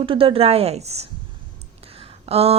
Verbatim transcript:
to the dry eyes. Uh,